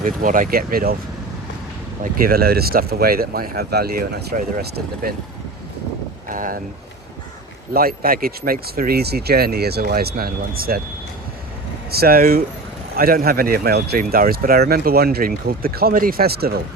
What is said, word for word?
with what I get rid of. I give a load of stuff away that might have value and I throw the rest in the bin. Um, light baggage makes for easy journey, as a wise man once said. So I don't have any of my old dream diaries, but I remember one dream called the Comedy Festival.